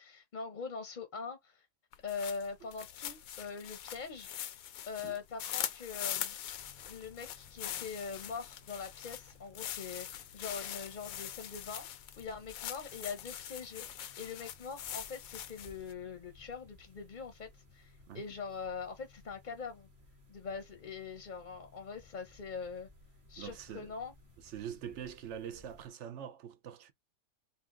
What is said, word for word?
Mais en gros, dans Saw un, euh, pendant tout euh, le piège, euh, t'apprends que euh, le mec qui était euh, mort dans la pièce, en gros c'est genre une genre de salle de bain où il y a un mec mort et il y a deux piégés. Et le mec mort, en fait, c'était le, le tueur depuis le début, en fait. Et genre, euh, en fait, c'était un cadavre de base. Et genre, en vrai, c'est assez euh, surprenant. C'est juste des pièges qu'il a laissés après sa mort pour torturer.